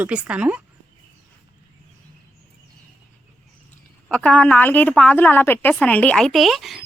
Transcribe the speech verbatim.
చూపిస్తాను. ఒక నాలుగైదు పాదులు అలా పెట్టేస్తానండి. అయితే